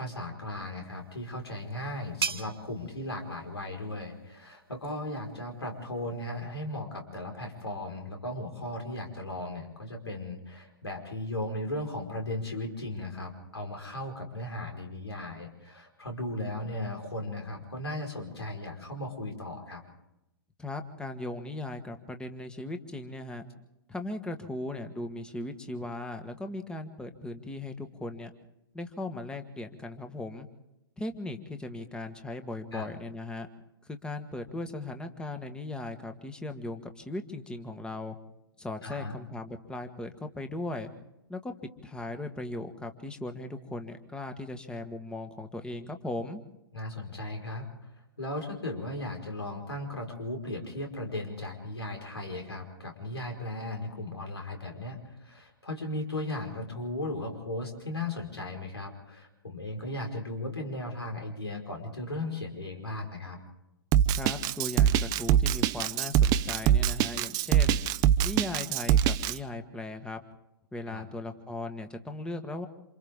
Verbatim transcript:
ภาษากลางนะครับที่เข้าใจง่ายสำหรับกลุ่มที่หลากหลายวัยด้วยแล้วก็อยากจะปรับโทนนะฮะให้เหมาะกับแต่ละแพลตฟอร์มแล้วก็หัวข้อที่อยากจะลองเนี่ยก็จะเป็นแบบที่โยงในเรื่องของประเด็นชีวิตจริงนะครับเอามาเข้ากับเนื้อหาในนิยายเพราะดูแล้วเนี่ยคนนะครับก็น่าจะสนใจอยากเข้ามาคุยต่อครับครับการโยงนิยายกับประเด็นในชีวิตจริงเนี่ยฮะทำให้กระทู้เนี่ยดูมีชีวิตชีวาแล้วก็มีการเปิดพื้นที่ให้ทุกคนเนี่ยได้เข้ามาแลกเปลี่ยนกันครับผมเทคนิคที่จะมีการใช้บ่อยๆเนี่ยนะฮะคือการเปิดด้วยสถานการณ์ในนิยายครับที่เชื่อมโยงกับชีวิตจริงๆของเราสอดแทรกคำถามแบบปลายเปิดเข้าไปด้วยแล้วก็ปิดท้ายด้วยประโยคครับที่ชวนให้ทุกคนเนี่ยกล้าที่จะแชร์มุมมองของตัวเองครับผม น่าสนใจครับแล้วถ้าเกิดว่าอยากจะลองตั้งกระทู้เปรียบเทียบประเด็นจากนิยายไทยอะครับกับนิยายแปลในกลุ่มออนไลน์แบบเนี้ยพอจะมีตัวอย่างกระทู้หรือว่าโพสต์ที่น่าสนใจไหมครับผมเองก็อยากจะดูว่าเป็นแนวทางไอเดียก่อนที่จะเริ่มเขียนเองบ้างนะครับครับตัวอย่างกระทู้ที่มีความน่าสนใจเนี่ยนะฮะอย่างเช่นนิยายไทยกับนิยายแปลครับเวลาตัวละครเนี่ยจะต้องเลือกระหว่าง